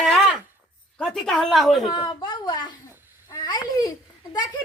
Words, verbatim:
कथी का हल्ला होय है? हां बौआ आइली देखी